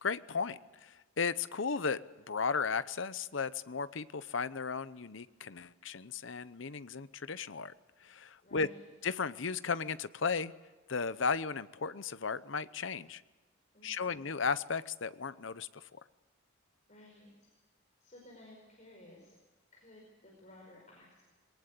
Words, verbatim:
Great point. It's cool that broader access lets more people find their own unique connections and meanings in traditional art. With different views coming into play, the value and importance of art might change, showing new aspects that weren't noticed before. Right. So then I'm curious, could the broader access